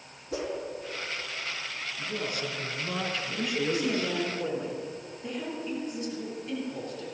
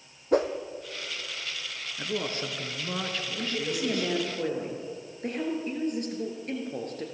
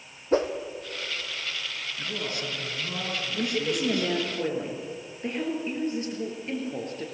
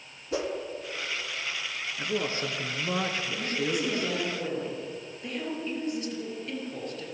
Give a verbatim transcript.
I've lost something much more. Maybe this is an ant coiling. They have an irresistible impulse to